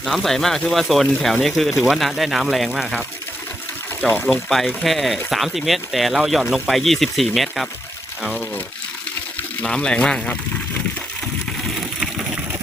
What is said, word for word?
น้ำใสมากคือว่าโซนแถวนี้คือถือว่าน้ำได้น้ำแรงมากครับเจาะลงไปแค่สามสิบเมตรแต่เราหย่อนลงไปยี่สิบสี่เมตรครับเอาน้ำแรงมากครับ